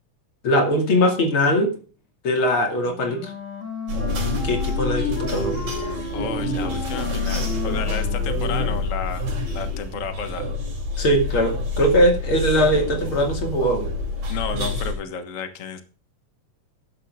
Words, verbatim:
La última final de la Europa League. ¿Qué equipo la disputó? Uy, la última final. O sea, la de esta temporada no, la, la temporada pasada. Sí, claro. Creo que en la de esta temporada no se jugó aún. No, no, pero pues ya se sabe quién es.